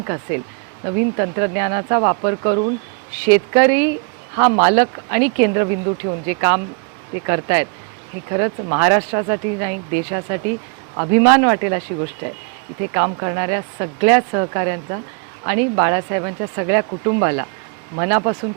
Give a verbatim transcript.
असेल, नवीन तंत्रज्ञानाचा वापर करून शेतकरी हा मालक आणि केंद्रबिंदू ठेवून जे काम ते करतायत हे खरंच महाराष्ट्रासाठी नाही देशासाठी अभिमान वाटेल अशी गोष्ट आहे। इथे काम करणाऱ्या सगळ्या सहकाऱ्यांचा आणि बाळासाहेबांच्या सगळ्या कुटुंबाला मनापासून